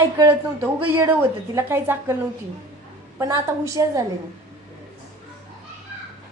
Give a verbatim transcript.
काही कळत नव्हतं, उगं येडं होतं, तिला काहीच अक्कल नव्हती, पण आता हुशार झाले मी.